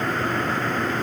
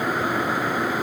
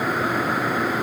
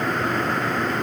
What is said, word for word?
(no speech)